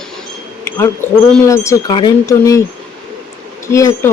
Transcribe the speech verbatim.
আর গরম লাগছে, কারেন্টও নেই, কি একটা